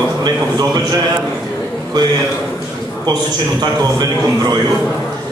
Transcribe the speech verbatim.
lepog događaja koje je posjećen u tako velikom broju.